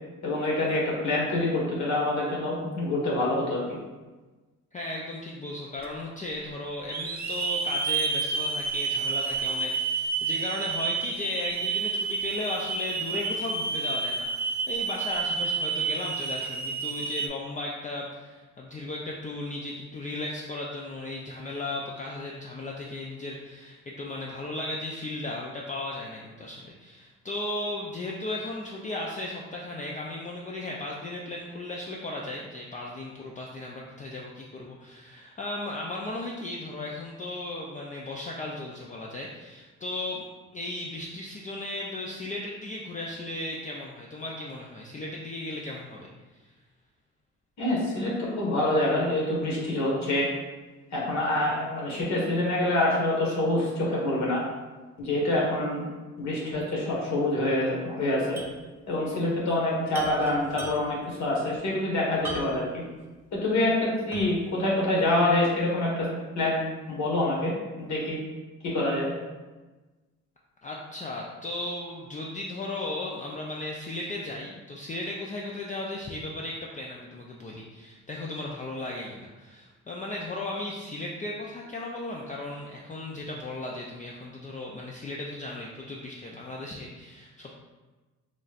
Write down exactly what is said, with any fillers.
এবং এটা নিয়ে একটা প্ল্যান তৈরি করতে গেলে আমাদের জন্য ঘুরতে ভালো হতো আর কি। হ্যাঁ, একদম ঠিক বলছো। কারণ হচ্ছে ধরো এমনিতে তো কাজে ব্যস্ততা থাকে, ঝামেলা থাকে অনেক, যে কারণে হয় কি যে এক দুই দিনের ছুটি পেলেও আসলে দূরে কোথাও ঘুরতে যাওয়া যায় না। এই বাসার আশেপাশে হয়তো গেলাম, চলে আসলাম, কিন্তু ওই যে লম্বা একটা দীর্ঘ একটা ট্যুর নিজেকে একটু রিল্যাক্স করার জন্য, এই ঝামেলা বা কাজের ঝামেলা থেকে নিজের একটু মানে ভালো লাগা যে ফিলটা, ওটা পাওয়া যায় না কিন্তু আসলে। তো যেহেতু এখন ছুটি আছে সপ্তাহখানেক, আমি মনে করি হ্যাঁ পাঁচ দিনের প্ল্যান করলে আসলে করা যায়, যে পাঁচ দিন পুরো পাঁচ দিন আমরা কোথায় যাবো কি করব। আম, আমার মনে হয় কি ধরো এখন তো মানে বর্ষাকাল চলছে বলা যায়, তো এই বৃষ্টির সিজনে সিলেটের দিকে ঘুরে আসলে কেমন হয়? তোমার কি মনে হয় সিলেটের দিকে গেলে কেমন হবে? হ্যাঁ, সিলেট তো খুব ভালো জায়গা, যেহেতু বৃষ্টি হচ্ছে এখন। আহ, মানে শীতের সিজনে গেলে আসলে অত সবুজ চোখে পড়বে না, যেহেতু এখন বৃষ্টি হচ্ছে, সব সবুজ হয়ে হয়ে আছে। এবং সিলেটে তো অনেক চা বাগান, তারপর অনেক কিছু আছে, সেগুলি দেখা যেতে পারে আর কি। তো তুমি একটা কি, কোথায় কোথায় যাওয়া যায় সেরকম একটা প্ল্যান বলো আমাকে, দেখি কি করা যায়। আচ্ছা, তো যদি ধরো আমরা মানে সিলেটে যাই, তো সিলেটে কোথায় কোথায় যাওয়া যায় সেই ব্যাপারে একটা প্ল্যান আমি তোমাকে বলি, দেখো তোমার ভালো লাগে কিনা। আহ, মানে ধরো আমি সিলেটের কথা কেন বললাম, কারণ এখন যেটা বললা যে তুমি এখন তো ধরো মানে সিলেটে তো জানোই প্রচুর বৃষ্টি হয় বাংলাদেশে